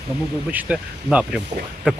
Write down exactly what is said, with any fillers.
тому, вибачте, напрямку. Так